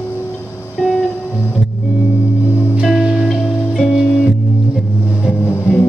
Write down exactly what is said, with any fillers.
(no speech)